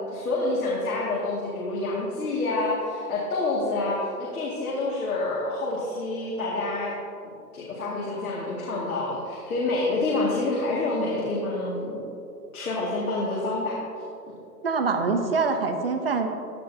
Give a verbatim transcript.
所有你想加的东西，比如杨记呀、呃豆子啊，那这些都是后期大家这个发挥想象力就创造的。所以每个地方其实还是有每个地方吃海鲜饭的方法。那马来西亚的海鲜饭